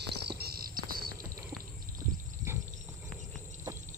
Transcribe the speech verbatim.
(no speech)